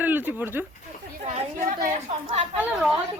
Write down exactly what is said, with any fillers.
লুচি পড়ছো